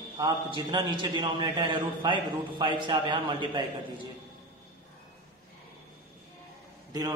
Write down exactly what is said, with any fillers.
आप जितना नीचे डिनोमिनेटर है रूट फाइव, रूट फाइव से आप यहाँ मल्टीप्लाई कर दीजिए।